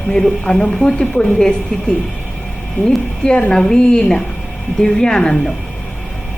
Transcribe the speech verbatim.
మీరు అనుభూతి పొందే స్థితి నిత్య నవీన దివ్యానందం.